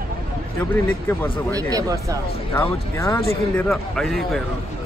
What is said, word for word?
त्यो पनि निकै वर्ष भयो नि। निकै वर्ष। अब त्यहाँदेखि लिएर अहिलेको हेरौँ